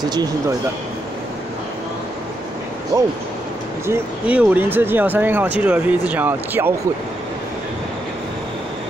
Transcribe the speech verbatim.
进行走一段。哦，以及一五零次经由三边孔七组的 P 自强交汇。